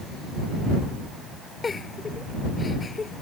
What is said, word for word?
(no speech)